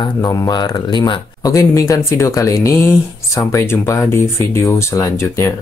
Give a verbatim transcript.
nomor lima. Oke, demikian video kali ini. Sampai jumpa di video selanjutnya.